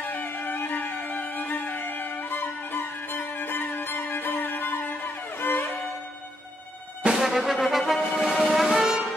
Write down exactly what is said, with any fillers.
(no speech)